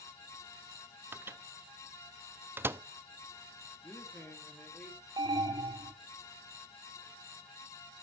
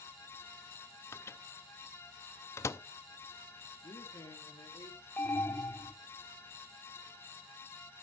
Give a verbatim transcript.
Do this game and then eight.